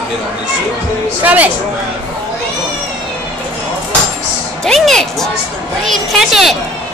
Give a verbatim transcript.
Grab it! Dang it! I need to catch it!